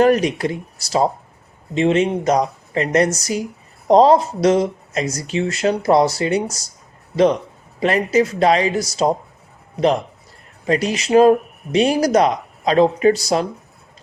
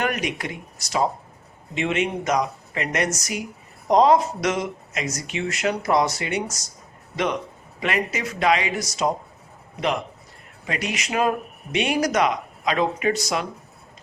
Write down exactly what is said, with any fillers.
decree stop during the pendency of the execution proceedings. The plaintiff died stop. The petitioner being the adopted son